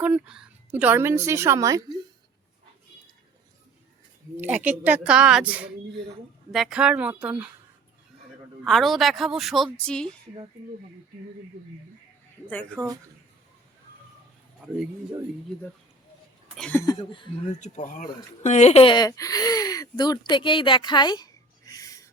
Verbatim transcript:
এখন ডরমেন্সির সময় এক একটা কাজ দেখার মতন। আরো দেখাবো সবজি, দেখো দূর থেকেই দেখাই।